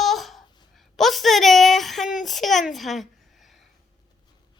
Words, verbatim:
버스를 한 시간 사